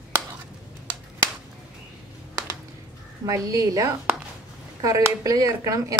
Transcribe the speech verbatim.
മല്ലിയില, കറിവേപ്പില ചേർക്കണം.